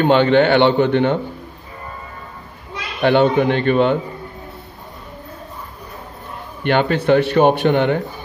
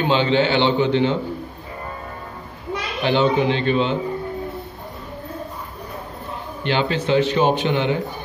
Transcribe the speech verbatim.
मांग रहा है, अलाउ कर देना आप। अलाउ करने के बाद यहाँ पे सर्च का ऑप्शन आ रहा है,